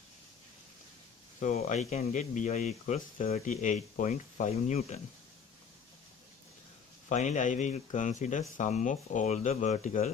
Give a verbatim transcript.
So I can get B I equals thirty-eight point five Newton. Finally, I will consider sum of all the vertical